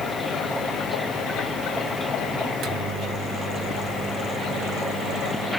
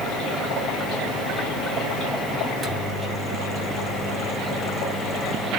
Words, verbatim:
(no speech)